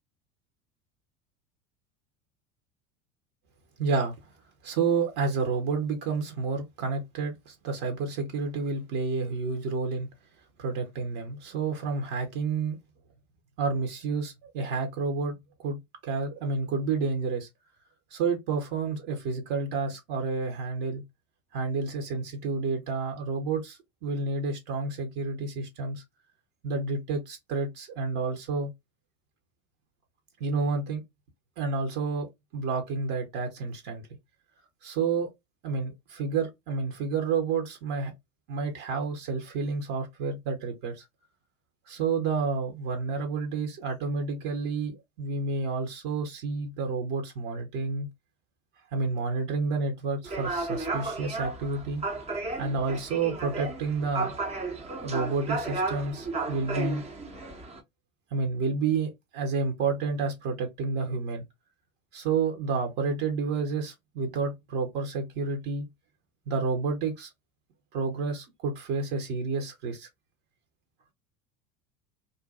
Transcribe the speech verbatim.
Yeah. So as the robot becomes more connected, the cybersecurity will play a huge role in protecting them. So from hacking or misuse, a hack robot could ca- I mean could be dangerous. So it performs a physical task or a handle handles a sensitive data. Robots will need a strong security systems that detects threats and also, you know one thing, and also blocking the attacks instantly. So I mean figure I mean figure robots might might have self-healing software that repairs. So the vulnerabilities automatically, we may also see the robots monitoring I mean monitoring the networks for suspicious activity, and also protecting the robotic systems will be I mean will be as important as protecting the human. So the operated devices without proper security, the robotics progress could face a serious risk.